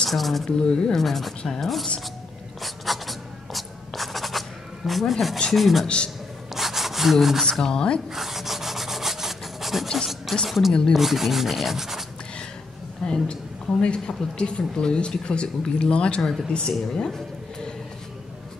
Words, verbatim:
sky blue around the clouds. I won't have too much blue in the sky, but just, just putting a little bit in there. And I'll need a couple of different blues because it will be lighter over this area.